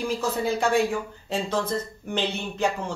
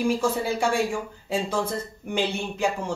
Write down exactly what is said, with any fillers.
químicos en el cabello, entonces me limpia como